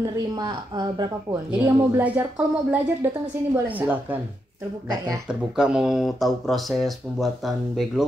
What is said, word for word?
menerima uh, berapapun. Jadi ya, yang mau belajar, kalau mau belajar datang ke sini boleh nggak? Silakan. Terbuka datang, ya. Terbuka mau tahu proses pembuatan backlog